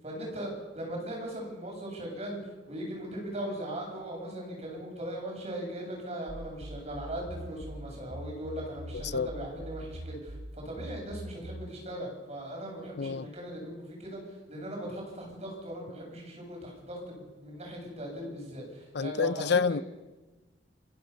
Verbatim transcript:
فان انت لما تلاقي مثلا موظف شغال ويجي المدير بتاعه يزعق له او مثلا يكلمه بطريقه وحشه، هيجي يقول لك لا يا عم انا مش شغال على قد فلوسهم مثلا، او يجي يقول لك انا مش شغال ده بيعاملني وحش كده، فطبيعي الناس مش هتحب تشتغل. فانا ما بحبش المكان اللي بيبقوا فيه كده، لان انا بتحط تحت ضغط، وانا ما بحبش الشغل تحت ضغط من ناحيه التقدير بالذات. انت يعني لو انت شايف ان